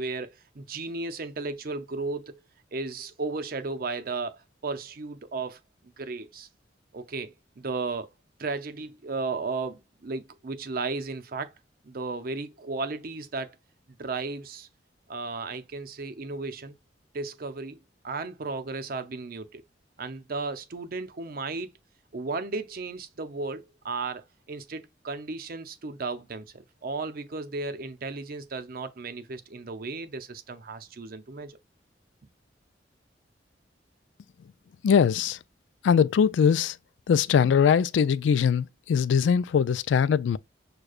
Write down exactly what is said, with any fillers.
where genius intellectual growth is overshadowed by the pursuit of grades. Okay, the tragedy, uh, uh, like which lies in fact the very qualities that drives, uh, I can say, innovation, discovery, and progress are being muted, and the student who might one day change the world are instead conditions to doubt themselves, all because their intelligence does not manifest in the way the system has chosen to measure. Yes, and the truth is, the standardized education is designed for the standard mark.